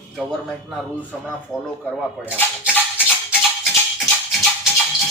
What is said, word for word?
ગવર્મેન્ટના rules હમણાં follow કરવા પડ્યા.